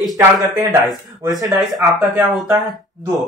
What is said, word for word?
Start करते हैं dice. वैसे डाइस आपका क्या होता है, दो